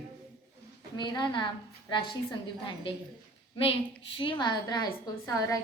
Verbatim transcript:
मेरा नाम राशि संदीप धांडे है। मैं श्री मालहोत्रा हाई स्कूल सावरा